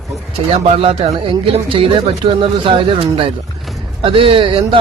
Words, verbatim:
ചെയ്യാൻ പാടില്ലാത്തതാണ്, എങ്കിലും ചെയ്തേ പറ്റൂ എന്നൊരു സാഹചര്യം ഉണ്ടായിരുന്നു. അത് എന്താ